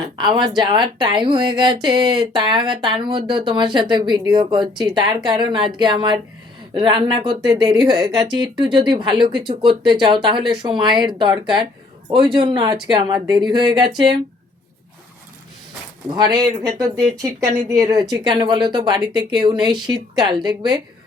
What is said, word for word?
আমার যাওয়ার টাইম হয়ে গেছে, তা তার মধ্যেও তোমার সাথে ভিডিও করছি। তার কারণ আজকে আমার রান্না করতে দেরি হয়ে গেছে। একটু যদি ভালো কিছু করতে চাও তাহলে সময়ের দরকার, ওই জন্য আজকে আমার দেরি হয়ে গেছে। ঘরের ভেতর দিয়ে ছিটকানি দিয়ে রয়েছি, কেন বলো তো? বাড়িতে কেউ নেই, শীতকাল, দেখবে